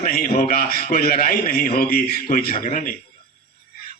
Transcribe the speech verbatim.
नहीं होगा, कोई लड़ाई नहीं होगी, कोई झगड़ा नहीं होगा।